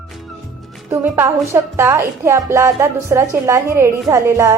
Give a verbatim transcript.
तुम्ही पाहू शकता इथे आपला आता दुसरा चिल्लाही रेडी झालेला आहे।